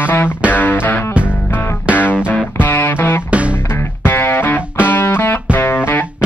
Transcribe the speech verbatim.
(no speech)